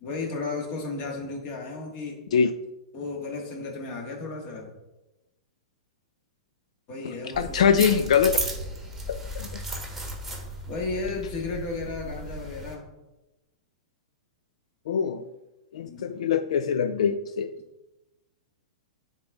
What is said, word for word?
वही थोड़ा उसको समझा समझू के आया हूँ कि जी। वो गलत संगत में आ गया थोड़ा सा। वही है वो। अच्छा जी, गलत वही है, सिगरेट वगैरह, गांजा वगैरह। ओ, इन सब की लत कैसे लग गई उसे?